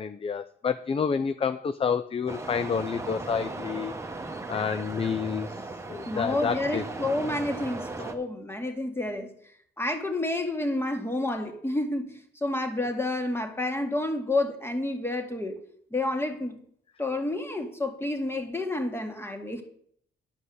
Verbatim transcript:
India's. But you know, when you come to South, you will find only dosa, idli, and meals. That No, that's there is it. so many things, so many things there is. I could make in my home only. So my brother, my parents don't go anywhere to it. They only told me, so please make this and then I make.